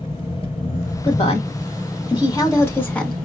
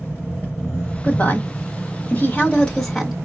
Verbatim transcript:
Goodbye. And he held out his hand.